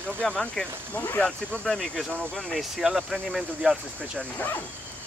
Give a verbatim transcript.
Abbiamo anche molti altri problemi che sono connessi all'apprendimento di altre specialità.